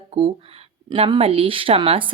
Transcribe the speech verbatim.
ನಮ್ಮಲ್ಲಿ ಶ್ರಮ